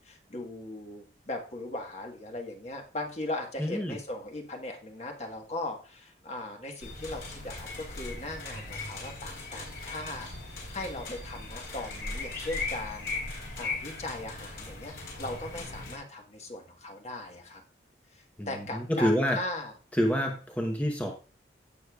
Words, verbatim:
ดูแบบหวือหวาหรืออะไรอย่างเงี้ยบางทีเราอาจจะอืเห็นในมส่วนของอีกแผนกหนึ่งนะแต่เราก็อ่าในสิ่งที่เราคิดอะครับก็คือหน้างานของเขาอะต่างกันถ้าให้เราไปทำณตอนนี้อย่างเช่นการอ่าวิจัยอาหารอย่างเงี้ยเราก็ไม่สามารถทำในส่วนของเขาได้อะครับอืแต่มกลับก็ถือว่ากันถ้า ถือว่าคนที่สอบ